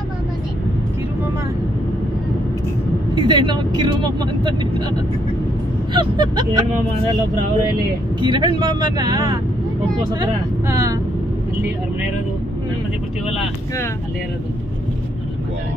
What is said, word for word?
ಕಿರುಮಮ್ಮ ಇದೇನೋ ಕಿರುಮಮ್ಮ ಅಂತ ಕಿರಣ್ ಮಾಮ ಅದಲ್ಲ ಒಬ್ರು ಅವ್ರ ಇಲ್ಲಿ ಕಿರಣ್ ಮಾಮನ ಒಪ್ಪೋಸ್ ಹತ್ರ ಅಲ್ಲಿ ಅವ್ರ ಮನೆ ಇರೋದು ಮನೆ ಬರ್ತೀವಲ್ಲ ಅಲ್ಲೇ ಇರೋದು